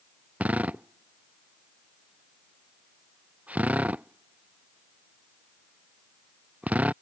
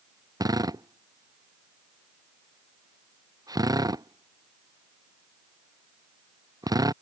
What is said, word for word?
(no speech)